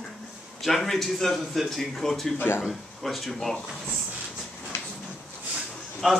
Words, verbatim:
January two thousand thirteen, Core two paper, yeah. Question one.